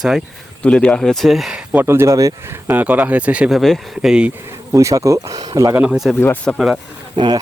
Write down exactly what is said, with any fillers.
তুলে দেওয়া হয়েছে। পটল যেভাবে করা হয়েছে সেভাবে এই পুঁই শাকও লাগানো হয়েছে। ভিউয়ার্স, আপনারা